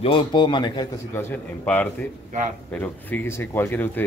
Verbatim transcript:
Yo puedo manejar esta situación en parte, claro, pero fíjese cualquiera de ustedes.